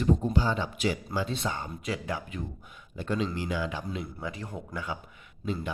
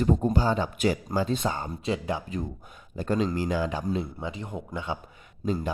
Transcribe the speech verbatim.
สิบหกกุมภาดับเจ็ดมาที่สาม เจ็ดดับอยู่แล้วก็หนึ่งมีนาดับหนึ่งมาที่หกนะครับหนึ่งดับ